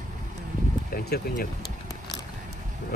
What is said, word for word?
Tháng trước cái nhật